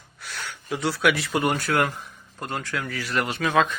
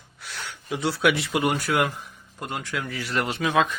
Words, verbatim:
Lodówka dziś podłączyłem, podłączyłem dziś zlewozmywak.